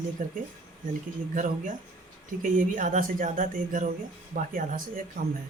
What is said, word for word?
लेकर के, यानी कि एक घर हो गया, ठीक है। ये भी आधा से ज़्यादा तो एक घर हो गया, बाकी आधा से एक कम है।